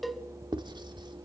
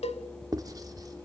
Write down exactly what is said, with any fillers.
(no speech)